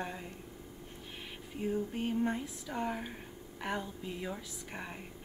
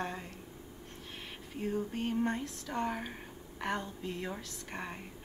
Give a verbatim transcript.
If you be my star, I'll be your sky.